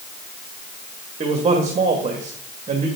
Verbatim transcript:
It was but a small place, and